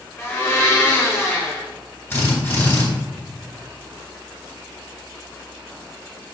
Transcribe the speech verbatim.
(no speech)